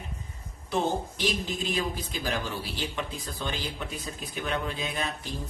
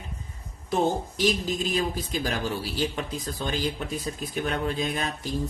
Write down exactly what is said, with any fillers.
तो एक डिग्री है वो किसके बराबर होगी, एक प्रतिशत, सॉरी एक प्रतिशत किसके बराबर हो जाएगा, तीन